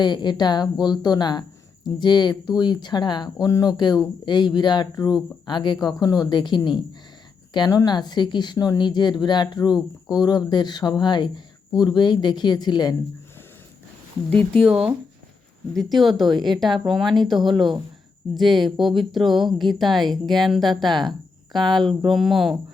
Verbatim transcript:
এটা বলতো না যে তুই ছাড়া অন্য কেউ এই বিরাট রূপ আগে কখনো দেখিনি। কেননা শ্রীকৃষ্ণ নিজের বিরাট রূপ কৌরবদের সভায় পূর্বেই দেখিয়েছিলেন। দ্বিতীয় দ্বিতীয়ত এটা প্রমাণিত হলো যে পবিত্র গীতায় জ্ঞানদাতা কাল ব্রহ্ম